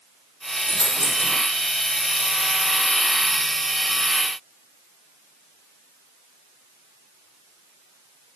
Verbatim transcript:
(no speech)